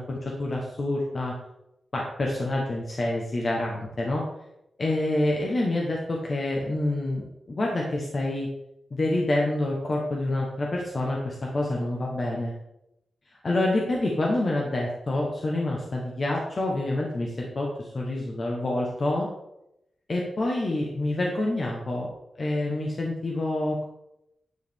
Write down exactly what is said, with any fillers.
Acconciatura assurda, ma il personaggio in sé è esilarante, no, ehm, e lei mi ha detto che, mhmm: "Guarda che stai deridendo il corpo di un'altra persona, questa cosa non va bene". Allora lì per lì quando me l'ha detto son rimasta di ghiaccio, ovviamente mi si è tolto il sorriso dal volto e poi mi vergognavo e mi sentivo